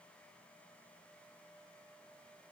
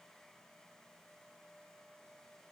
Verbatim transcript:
(no speech)